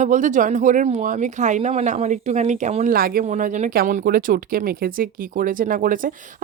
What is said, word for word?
বলতে জয়নগরের মোয়া আমি খাই না, মানে আমার একটুখানি কেমন লাগে, মনে হয় যেন কেমন করে চটকে মেখেছে, কি করেছে না করেছে।